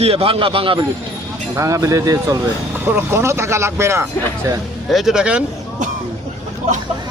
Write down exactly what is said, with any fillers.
দিয়ে ভাঙা ভাঙা বিলি ভাঙা বিলি দিয়ে চলবে, কোনো টাকা লাগবে না। আচ্ছা, এই যে দেখেন